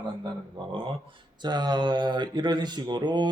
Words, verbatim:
한다는 거. 자, 이런 식으로